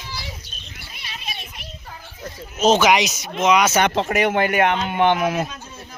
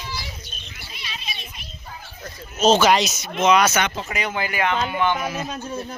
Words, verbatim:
ओ guys बस आ पकड़े मैले आम्मा